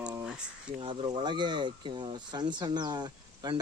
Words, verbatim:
ಅದ್ರ ಒಳಗೆ ಸಣ್ಣ ಸಣ್ಣ